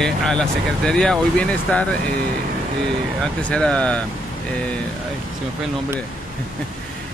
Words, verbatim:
Eh, a la Secretaría Hoy Bienestar, eh, eh, antes era, eh, ay, se me fue el nombre,